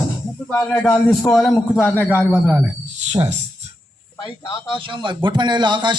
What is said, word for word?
ముక్కు ద్వారానే గాలి తీసుకోవాలి, ముక్కు ద్వారానే గాలి వదలాలి. శ్వాస పైకి ఆకాశం బొట్టమనేలు ఆకాశం